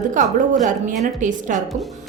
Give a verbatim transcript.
அதுக்கு அவ்வளோ ஒரு அருமையான டேஸ்ட்டாக இருக்கும்.